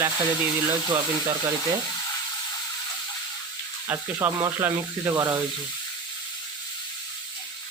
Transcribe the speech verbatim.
একসাথে দিয়ে দিল সোয়াবিন তরকারিতে। আজকে সব মশলা মিক্সিতে করা হয়েছে।